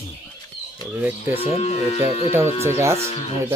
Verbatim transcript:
দেখতেছেন এটা এটা হচ্ছে গাছ।